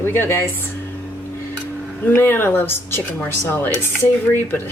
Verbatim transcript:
Here we go, guys. Man, I love chicken marsala. It's savory, but it